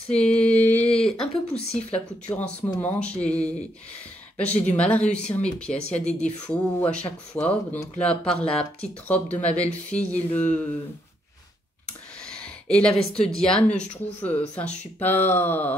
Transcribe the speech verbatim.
C'est un peu poussif la couture en ce moment. J'ai ben, j'ai du mal à réussir mes pièces. Il y a des défauts à chaque fois. Donc là, par la petite robe de ma belle-fille et le... Et la veste Diane, je trouve, enfin, je suis pas...